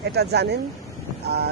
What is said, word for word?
এটা জানেন। আর